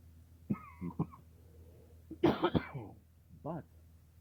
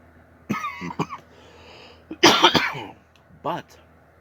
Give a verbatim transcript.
But